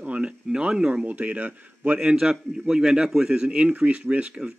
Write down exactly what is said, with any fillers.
on non-normal data, what ends up, what you end up with is an increased risk of